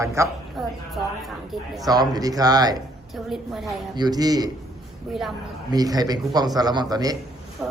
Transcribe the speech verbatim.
ครับก็ซ้อมสามอาทิตย์เลยซ้อมอยู่ที่ค่ายเทวฤทธิ์มวยไทยครับอยู่ที่บุรีรัมย์มีใครเป็นคู่ป้องซ้อมเราบ้างตอนนี้